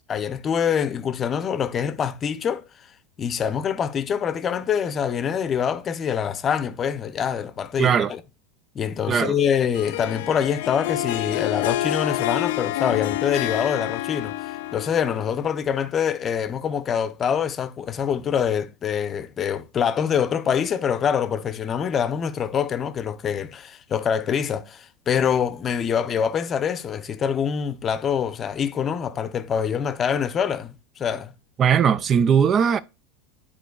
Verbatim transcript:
Ayer estuve incursionando sobre lo que es el pasticho y sabemos que el pasticho prácticamente, o sea, viene derivado casi de la lasaña, pues, allá, de la parte de Claro, Italia. Y entonces claro. eh, también por allí estaba que si el arroz chino venezolano, pero, o sea, obviamente derivado del arroz chino. Entonces, bueno, nosotros prácticamente eh, hemos como que adoptado esa, cu- esa cultura de, de- de platos de otros países, pero claro, lo perfeccionamos y le damos nuestro toque, ¿no? Que los que los caracteriza. Pero me lleva, me llevó a pensar eso. ¿Existe algún plato, o sea, ícono, aparte del pabellón de acá de Venezuela? O sea, Bueno, sin duda.